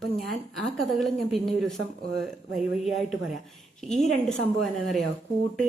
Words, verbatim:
അപ്പം ഞാൻ ആ കഥകളും ഞാൻ പിന്നെ ഒരു ദിവസം വഴി വഴിയായിട്ട് പറയാം. ഈ രണ്ട് സംഭവം എന്നാണെന്നറിയാമോ? കൂട്ട്